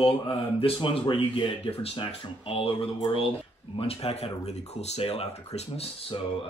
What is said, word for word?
Um, this one's where you get different snacks from all over the world. Munchpak had a really cool sale after Christmas, so